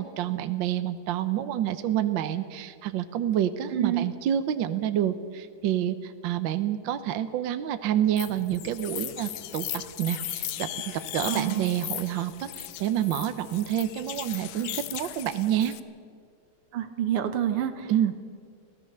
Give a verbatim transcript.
một tròn bạn bè, một tròn mối quan hệ xung quanh bạn, hoặc là công việc á, mà bạn Ừm. chưa có nhận ra được, thì, à, bạn có thể cố gắng là tham gia vào nhiều cái buổi, a, tụ tập nè, gặp gặp gỡ bạn bè, Ờ. hội họp á, để mà mở rộng thêm cái mối quan hệ, tính kết nối của bạn nha. Rồi, mình hiểu rồi ha. Ừm.